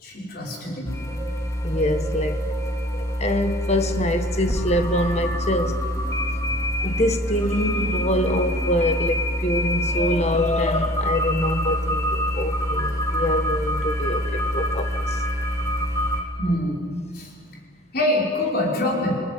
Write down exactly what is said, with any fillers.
She trusted him. Yes, like at first night she slept on my chest. This tiny ball of uh, like purring so loud, and I remember thinking, okay, we are going to be okay, both of us. Hmm. Hey, Cooper, drop him.